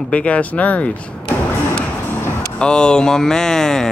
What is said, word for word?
Big ass nerds. Oh my man.